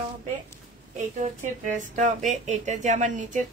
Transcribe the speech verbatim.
হবে, এইটা হচ্ছে ড্রেসটা হবে, এটা যে আমার নিচের